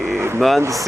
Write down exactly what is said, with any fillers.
mühendislik